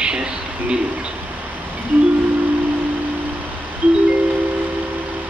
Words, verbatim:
šest minut.